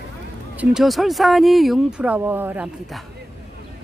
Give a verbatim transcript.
지금 저 설산이 융플라워랍니다.